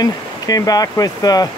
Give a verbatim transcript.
Came back with uh,